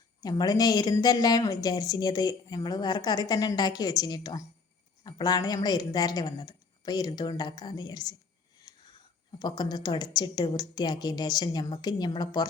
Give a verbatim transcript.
നമ്മൾ എരുന്തെല്ലാം വിചാരിച്ചിനി അത് നമ്മൾ വേറെ കറി തന്നെ ഉണ്ടാക്കി വെച്ചിനി കേട്ടോ. അപ്പോഴാണ് നമ്മൾ എരുന്താരൻ്റെ വന്നത്. അപ്പോൾ എരുന്തും ഉണ്ടാക്കാമെന്ന് വിചാരിച്ച്. അപ്പോൾ ഒക്കെ ഒന്ന് തുടച്ചിട്ട് വൃത്തിയാക്കിയതിന് ശേഷം നമുക്ക് നമ്മളെ പുറ